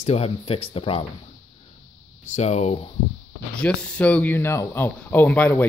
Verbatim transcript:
still haven't fixed the problem. So just so you know. Oh, oh, and by the way,